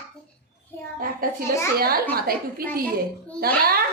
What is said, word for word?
একটা ছিল শেয়াল মাথায় টুপি দিয়ে। দাদা